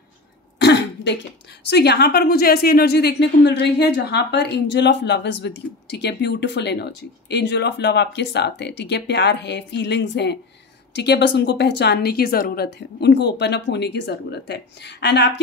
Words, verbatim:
देखिए, सो so यहाँ पर मुझे ऐसी एनर्जी देखने को मिल रही है जहां पर angel of love is with you, ठीक है, beautiful energy, angel of love आपके साथ है, ठीक है, प्यार है, फीलिंग्स हैं, ठीक है, बस उनको पहचानने की ज़रूरत है, उनको ओपन अप होने की ज़रूरत है। एंड आपके